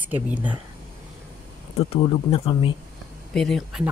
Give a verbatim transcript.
Gabi na. Tutulog na kami. Pero yung anak